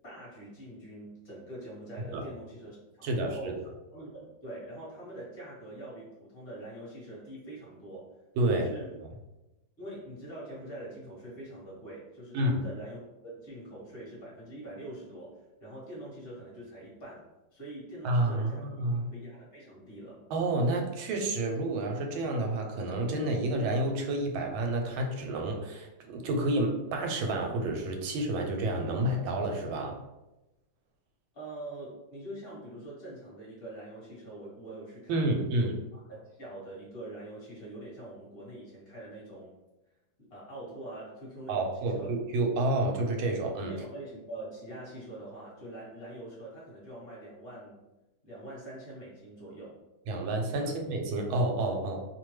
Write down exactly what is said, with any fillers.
大举进军整个柬埔寨的电动汽车市场，是的，然后是的，他们的对，然后他们的价格要比普通的燃油汽车低非常多，但对，是因为你知道柬埔寨的进口税非常的贵，就是他们的嗯，燃油的进口税是百分之一百六十多，然后电动汽车可能就才一半，所以电动汽车的价格已经啊。被压得非常低了。哦，那确实，如果要是这样的话，可能真的一个燃油车一百万，那它只能就可以八十万或者是七十万，就这样能买到了，是吧？呃，你就像比如说正常的一个燃油汽车，我我有去看过，就嗯嗯很小的一个燃油汽车，有点像我们国内以前开的那种，呃，奥拓啊、Q Q 那哦，或 种汽车，Q Q 哦，就是这种，嗯，那种类型的起亚汽车的话，就燃燃油车，它可能就要卖两万两万三千美金左右。两万三千美金，哦哦哦，